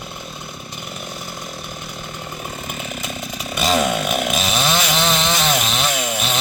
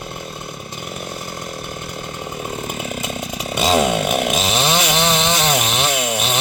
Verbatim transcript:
(no speech)